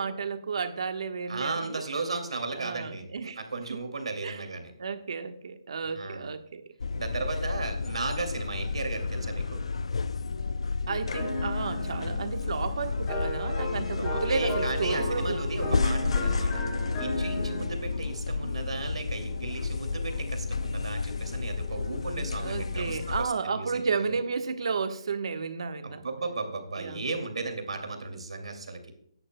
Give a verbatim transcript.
పాటలకు అర్థాలే ఆ! వేరులే అంత అండి. స్లో సాంగ్స్ నా వల్ల ఆ! కాదండి. ఓకే. నాకు కొంచెం ఊపుండాలి ఏదన్నా గాని. ఓకే. ఓకే. ఆ! ఓకే. ఓకే. దాని తర్వాత 'నాగా' సినిమా 'ఎన్టీఆర్' గారిది తెలుసా మీకు? ఐ థింక్ ఆ! చాలా అది ఫ్లాప్ అనుకుంటా గదా! నాకంత ఓకే. గుర్తులేదు అసలు కానీ ఆ స్టోరీ. సినిమాలోది ఒక పాటుంటదనమాట. ఇంచు ఇంచు ముద్దు పెట్టే ఇష్టమున్నదా? లేక ఎంగిలిచ్చి ముద్దు పెట్టే కష్టమున్నదా? అని చెప్పేసని అది ఒక ఊపుండే సాంగ్ అండి. ఓకే. మస్తు ఆ! వస్తది అప్పుడు మ్యూజిక్. జెమినీ మ్యూజిక్‌లో వస్తుండే విన్నా. విన్నా. అబ్బబ్బబ్బబ్బబ్బా! ఓకే. ఓకే. ఏముండేదండి పాట మాత్రం నిజంగా అస్సలకి.